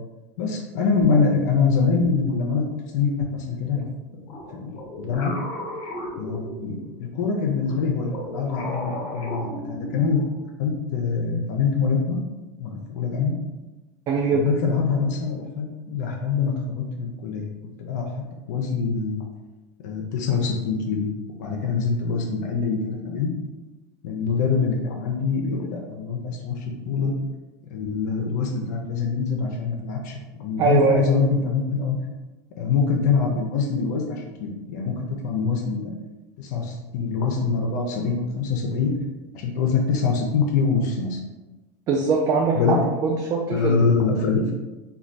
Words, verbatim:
بس انا ما انا زمان لما انا كنت في سن مثلا كده في الجامعه، الكوره كانت بالنسبه لي هوايه، كنت بلعبها على طول بتاع ده. كمان دخلت اتعلمت ملاكمه وانا في اولى جامعه، حلو جدا. فضلت العبها مثلا لحد لحد ما اتخرجت من الكليه. كنت بلعب حتى بوزن آه، تسعة وستين كيلو، وبعد كده نزلت وزن اقل من كده كمان، لان المدرب اللي كان عندي بيقول لي لا، لو انت عايز تخش بطوله ال- الوزن بتاعك لازم ينزل عشان ما تلعبش. ايوه عايز ايوه. اقول لك انت ممكن آه، ممكن تلعب بالوزن بالوزن عشان كيلو، يعني ممكن تطلع من وزن تسعة وستين لوزن أربعة وسبعين او خمسة وسبعين عشان انت وزنك تسعة وستين كيلو ونص مثلا. بالظبط عندك حق، بالك كنت ف... شفت في ال... فدي